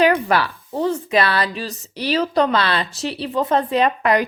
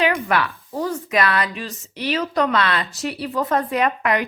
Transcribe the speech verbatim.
Conservar os galhos e o tomate e vou fazer a parte